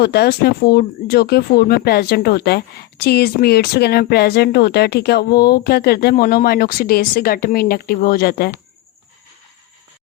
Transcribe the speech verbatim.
होता है उसमें फूड जो कि फूड में प्रेजेंट होता है, चीज़ मीट्स वगैरह में प्रेजेंट होता है, ठीक है, वो क्या करते हैं मोनोमाइन ऑक्सीडेज से गट में इनएक्टिव हो जाता है।